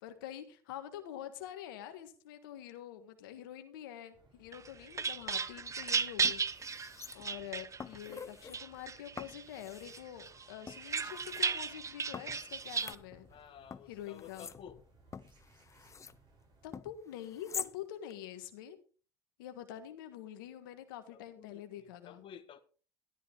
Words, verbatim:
पर कई, हाँ मतलब बहुत सारे हैं यार इसमें तो, हीरो मतलब हीरोइन भी है, हीरो तो नहीं मतलब, हाँ टीम तो यही होगी। और ये अक्षय कुमार के अपोजिट है, और एक वो अ, सुनील शेट्टी के अपोजिट भी तो है, उसका क्या नाम है आ, उसका हीरोइन वो का? तब्बू। तब्बू नहीं, तब्बू तो नहीं है इसमें, या पता नहीं मैं भूल गई हूँ, मैंने काफी टाइम तब्बू ही पहले थी, देखा था। तब्बू ही तब।